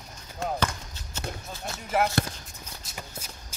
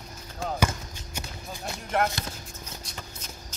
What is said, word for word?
Rồi, thôi anh yêu ra.